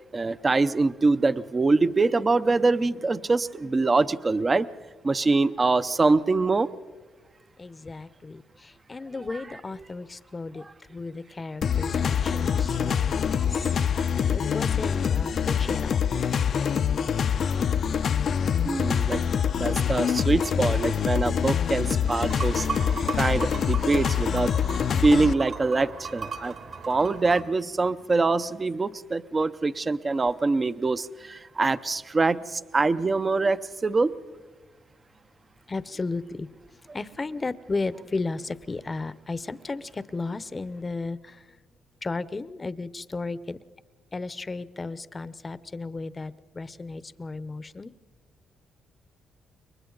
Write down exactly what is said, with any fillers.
uh, ties into that whole debate about whether we are just biological, right? Machine or something more. Exactly. And the way the author explored it through the characters' action was so intense. It wasn't uh, preachy at all. Like that's the sweet spot. Like when a book can spark those kind of debates without feeling like a lecture. I found that with some philosophy books, that word friction can often make those abstract idea more accessible. Absolutely. I find that with philosophy, uh, I sometimes get lost in the jargon. A good story can illustrate those concepts in a way that resonates more emotionally.